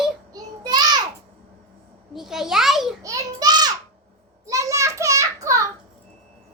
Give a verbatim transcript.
Hindi! Hindi kayay? Hindi! Lalaki ako!